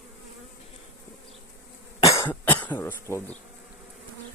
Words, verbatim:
розплоду.